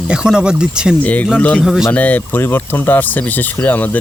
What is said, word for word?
এখন আবার দিচ্ছেন, এগুলো মানে পরিবর্তনটা আসছে বিশেষ করে আমাদের